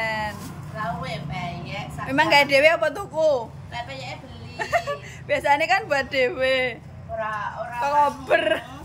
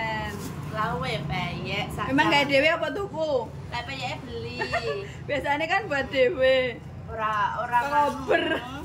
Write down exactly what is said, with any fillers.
Lawe peyek. Emang gak dewe apa tuku? Lah peyeknya beli. Biasanya kan buat dewe. Ora ora kober.